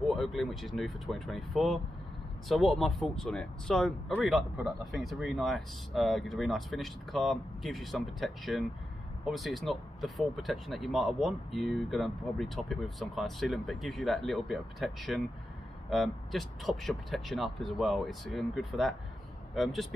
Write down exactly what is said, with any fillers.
Autoglym, which is new for twenty twenty-four. So what are my thoughts on it? So I really like the product. I think it's a really nice, uh, gives a really nice finish to the car, gives you some protection. Obviously it's not the full protection that you might want. You're going to probably top it with some kind of sealant, but it gives you that little bit of protection. Um, just tops your protection up as well. It's um, good for that. Um, just